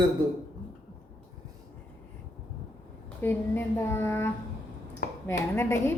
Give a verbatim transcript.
പിന്നെന്താ വേണമെന്നുണ്ടെങ്കിൽ